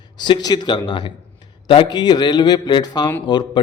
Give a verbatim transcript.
शिक्षित करना है ताकि रेलवे प्लेटफार्म और